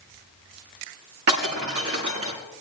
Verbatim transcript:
(no speech)